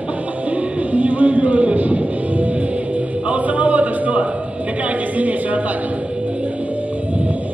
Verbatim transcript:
Не выигрываешь. А у самого-то что? Какая сильнейшая атака?